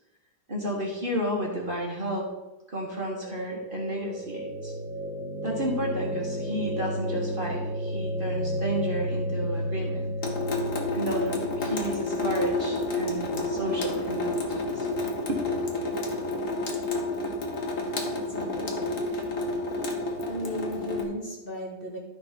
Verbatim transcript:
And so the hero, with divine help, confronts her and negotiates. That's important because he doesn't just fight, he turns danger into agreement. And though he uses courage and social intelligence. Exactly. I mean, humans, by the